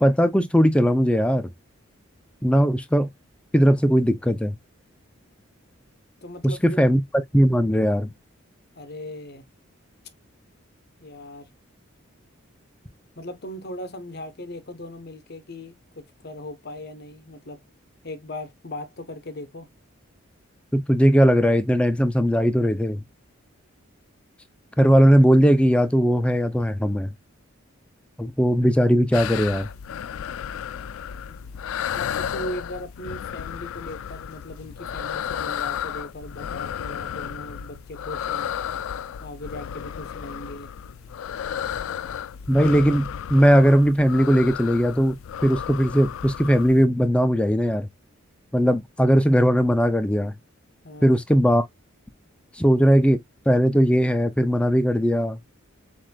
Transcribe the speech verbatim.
पता कुछ थोड़ी चला मुझे यार, ना उसका की तरफ से कोई दिक्कत है। तो मतलब उसके फिर वो। फैमिली वाले नहीं मान रहे यार। अरे यार, मतलब तुम थोड़ा समझा के देखो दोनों मिलके कि कुछ कर हो पाए या नहीं, मतलब एक बार बात तो करके देखो। तो तुझे क्या लग रहा है, इतने टाइम से हम समझा ही तो रहे थे। घर वालों ने बोल दिया कि या तो वो है या तो है हम है। अब वो बेचारी भी क्या करे यार। हाँ तो तू एक बार अपनी फैमिली को लेकर, मतलब उनकी फैमिली से मिलवा के देख और बता कि यार दोनों बच्चे खुश हैं, आगे जाके भी खुश रहेंगे। भाई लेकिन मैं अगर अपनी फैमिली को लेके चले गया तो फिर उसको फिर से उसकी फैमिली भी बदनाम हो जाएगी ना यार। मतलब अगर उसे घर वालों ने मना कर दिया, फिर हाँ। उसके बाद सोच रहा है कि पहले तो ये है फिर मना भी कर दिया,